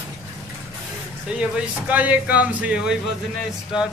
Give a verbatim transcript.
सही है भाई, इसका ये काम सही है, वही बजने स्टार्ट